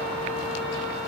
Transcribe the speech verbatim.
(no speech)